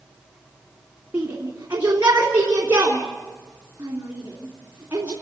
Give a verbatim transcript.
Leaving, and you'll never see me again. I'm leaving, and